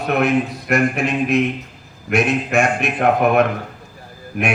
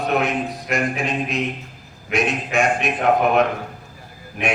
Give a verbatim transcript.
So in strengthening the very fabric of our